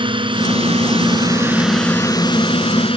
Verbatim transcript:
(no speech)